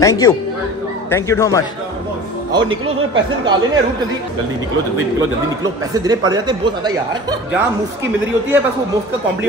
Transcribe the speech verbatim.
Thank you, thank you so much. और निकलो, तुम्हें पैसे निकाल लेने रूट जल्दी जल्दी निकलो, जल्दी निकलो, जल्दी निकलो, पैसे देने पड़ जाते बहुत ज्यादा यार। जहाँ मुफ्त की मिल रही होती है बस वो मुफ्त का कॉम्प्लीमेंट